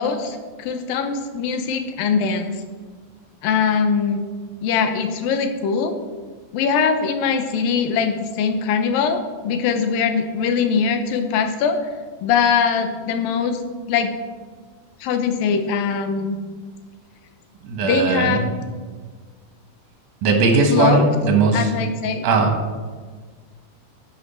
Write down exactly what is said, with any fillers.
clothes, customs, music, and dance. Um, yeah, it's really cool. We have in my city like the same carnival because we are really near to Pasto, but the most like how do you say um they The have the biggest one, the floats, most. as I say. Ah,